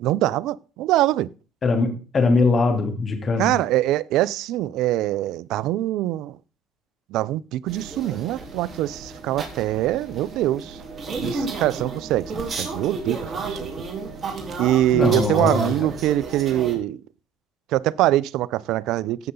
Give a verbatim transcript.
Não dava, não dava, velho. Era, era melado de cana. Cara, é, é, é assim, é, dava um. Dava um pico de insulina com aquilo assim, você ficava até. Meu Deus. Isso, cara, você não consegue. Você não consegue. Eu odeio. E não. Eu tenho um amigo que ele, que ele. Que eu até parei de tomar café na casa dele, que